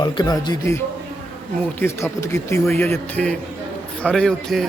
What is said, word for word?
ਬਾਲਕ ਨਾਥ ਜੀ ਦੀ ਮੂਰਤੀ ਸਥਾਪਿਤ ਕੀਤੀ ਹੋਈ ਹੈ, ਜਿੱਥੇ ਸਾਰੇ ਉੱਥੇ